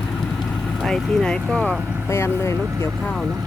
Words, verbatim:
ไปที่ไหนก็แปลนเลยรถเกี่ยวข้าวเนาะ